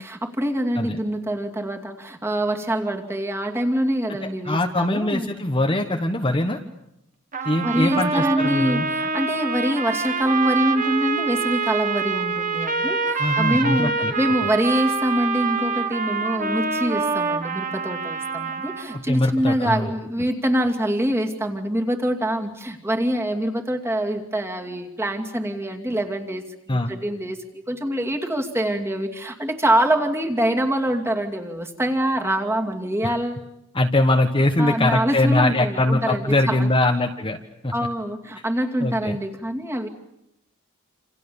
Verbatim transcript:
అప్పుడే గదండీ అదే. దున్నుతారు. తర్వాత ఆహ్, వర్షాలు పడతాయి. ఆ టైంలోనే అంటే గదండీ ఆ వేస్తారు. సమయంలో ఏసేది వరే కదండీ! వరేనా? ఏ ఏ పంటేస్తారు వరేస్తారండి. మీరు? అంటే వరి వర్షాకాలం వరి ఉంటుందండి. వేసవి కాలం వరి ఉంటుంది అండి. ఆహ్, ఆహా! మేము, రెండు రకాలు. మేము ఓకే. వరి ఏస్తామండి. ఇంకొకటి మేము మిర్చి ఏస్తామండి. మిరప తోట ఏస్తామండి. ఓకే. చిన్న మిరప తోట. చిన్నగా ఆ! విత్తనాలు చల్లి వేస్తామండి. మిరప తోట వరి మిరప తోట విత్త అవి ప్లాంట్స్ అనేవి అండి పదకొండు డేస్‌కి, ఆ! పదమూడు డేస్‌కి కొంచెం లేట్‌గా వస్తాయండి అవి. అంటే చాలా మంది డైనమాలో ఉంటారండి. అవి వస్తాయా? రావా? మళ్ళేయాలా అంటే మనం చేసింది అన్న కరెక్టేనా? ఆలోచనలో ఉంటా ఎక్కడన్నా తప్పు ఉంటారండి చాలా. జరిగిందా అన్నట్టుగా. ఆ! ఓహ్! ఓకే. అన్నట్టుంటారండి. కానీ అవి